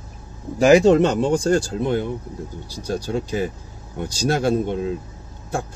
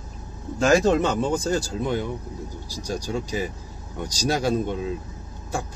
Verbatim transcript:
나이도 얼마 안 먹었어요. 젊어요. 근데도 진짜 저렇게 어, 지나가는 거를 딱